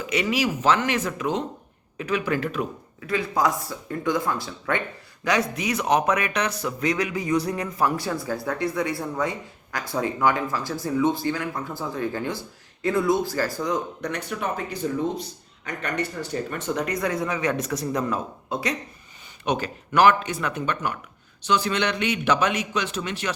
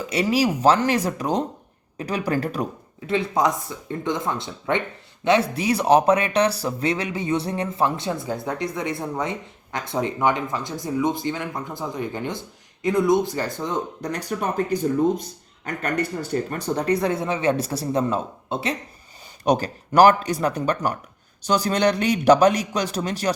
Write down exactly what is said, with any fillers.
any one is a true, it will print a true. It will pass into the function, right? Guys, these operators we will be using in functions, guys. That is the reason why, uh, sorry, not in functions, in loops. Even in functions also you can use. In loops, guys. So the next topic is loops and conditional statements. So that is the reason why we are discussing them now. Okay? Okay. Not is nothing but not. So similarly, double equals to means you are